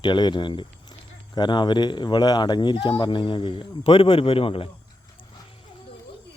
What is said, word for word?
കുട്ടികൾ വരുന്നുണ്ട്. കാരണം അവർ ഇവളെ അടങ്ങിയിരിക്കാൻ പറഞ്ഞു കഴിഞ്ഞാൽ പോര് പോര് പോര് മക്കളെ